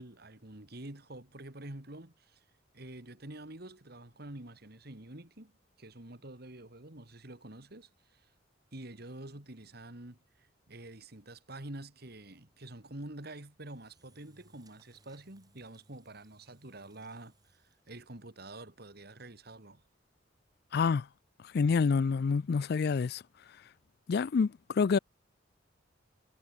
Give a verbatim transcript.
algún GitHub, porque por ejemplo, eh, yo he tenido amigos que trabajan con animaciones en Unity, que es un motor de videojuegos, no sé si lo conoces, y ellos utilizan eh, distintas páginas que, que son como un Drive, pero más potente, con más espacio, digamos como para no saturar la, el computador, podría revisarlo. Ah, genial, no, no, no, no sabía de eso. Ya, mm, creo que